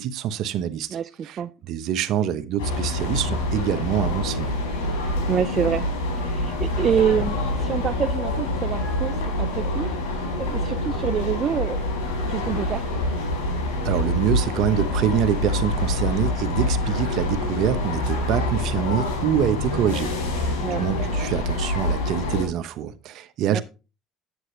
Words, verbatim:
titres sensationnalistes. Ouais, je comprends. Des échanges avec d'autres spécialistes sont également un bon signe. Ouais, c'est vrai. Et, et si on partage une info pour savoir fausse après coup, et surtout sur les réseaux, euh, qu'est-ce qu'on peut faire? Alors le mieux, c'est quand même de prévenir les personnes concernées et d'expliquer que la découverte n'était pas confirmée ou a été corrigée. Tu Ouais, montres que tu fais attention à la qualité des infos. Et ouais.